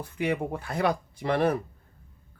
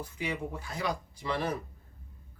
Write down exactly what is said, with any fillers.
수리해보고 다 해봤지만은